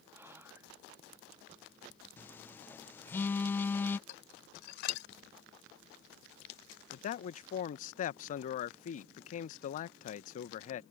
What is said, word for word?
But that which formed steps under our feet became stalactites overhead.